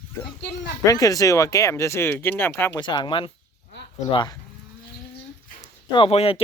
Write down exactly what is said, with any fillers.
เป็นคือซื้อว่าแก้มจะซื้อกินน้ำข้ามกระช่างมันเป็นว่าก็บอกพ่อใหญ่